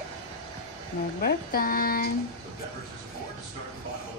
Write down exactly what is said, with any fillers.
More birth time.